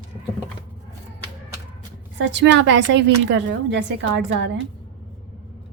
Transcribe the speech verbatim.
सच में आप ऐसा ही फील कर रहे हो जैसे कार्ड्स आ रहे हैं।